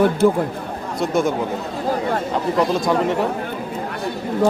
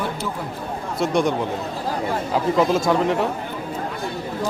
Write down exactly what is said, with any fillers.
চোদ্দ হাজার বলে। আপনি কত ছাড়বেন এটা?